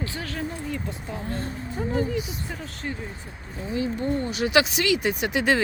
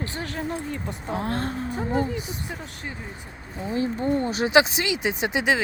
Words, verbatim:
Це вже нові поставили. Це нові, тут все розширюється. Ой Боже, так світиться, ти диви.